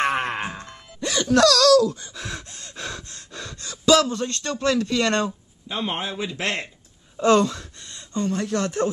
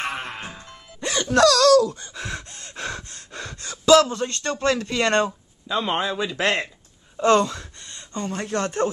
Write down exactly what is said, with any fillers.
No! Bubbles, are you still playing the piano? No, Mario, we're to bed. Oh, oh my God, that was